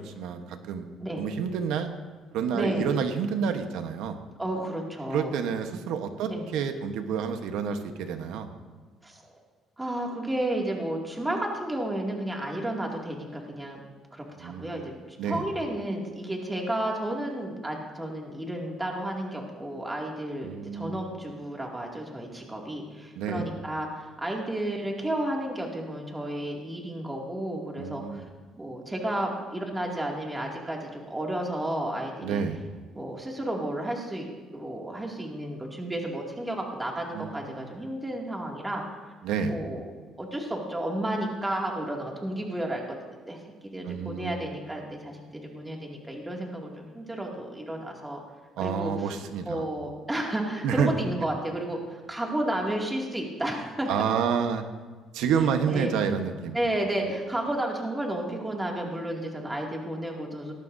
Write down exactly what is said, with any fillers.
그렇지만 가끔 너무 네. 힘든 날 그런 날이 네. 일어나기 힘든 날이 있잖아요. 어 그럴 그렇죠. 때는 스스로 네. 어떻게 동기부여하면서 일어날 수 있게 되나요? 아 그게 이제 뭐 주말 같은 경우에는 그냥 안 일어나도 되니까 그냥 그렇게 자고요. 이제 음. 주 네. 평일에는 이게 제가 저는 아 저는 일은 따로 하는 게 없고 아이들 이제 음. 전업주부라고 하죠, 저희 직업이. 네. 그러니까 아이들을 케어하는 게 어떻게 보면 저의 일인 거고 그래서 음. 뭐 제가 일어나지 않으면 아직까지 좀 어려서 아이들이 네. 뭐 스스로 뭘 할 수 있 뭐 할 수 있는 걸 준비해서 뭐 챙겨 갖고 나가는 음. 것까지가 좀 힘든 상황이라 네. 뭐 어쩔 수 없죠. '엄마니까.' 하고 일어나고 동기부여랄거든요. '내 새끼들을 보내야 음. 되니까. 내 자식들을 보내야 되니까.' 이런 생각으로 좀 힘들어도 일어나서 그리고 아 멋있습니다. 뭐 그런 것도 있는 것 같아요. 그리고 '가고 나면 쉴 수 있다.' 아 '지금만 네. 힘내자.' 이런 느낌. 네네. 가고 나면 정말 너무 피곤하면 물론 이제 저는 아이들 보내고도